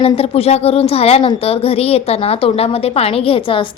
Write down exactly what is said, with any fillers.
नंतर पूजा करून झाल्यानंतर घरी येताना तोंडामध्ये पाणी घ्यायचं असतं.